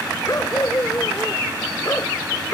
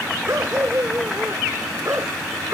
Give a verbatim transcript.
(no speech)